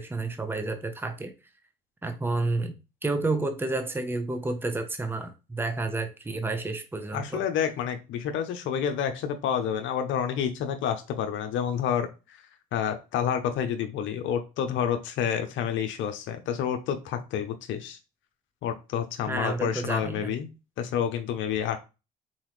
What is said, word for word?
সেকশনে সবাই যাতে থাকে। এখন কেউ কেউ করতে যাচ্ছে, কেউ কেউ করতে যাচ্ছে না, দেখা যাক কি হয় শেষ পর্যন্ত। আসলে দেখ মানে বিষয়টা হচ্ছে সবাইকে তো একসাথে পাওয়া যাবে না, আবার ধর অনেকে ইচ্ছা থাকলে আসতে পারবে না। যেমন ধর আহ তালহার কথাই যদি বলি, ওর তো ধর হচ্ছে ফ্যামিলি ইস্যু আছে, তাছাড়া ওর তো থাকতোই বুঝছিস, ওর তো হচ্ছে আম্মার হ্যাঁ তা তো অপারেশন হবে জানি। মেবি, তাছাড়া ও কিন্তু মেবি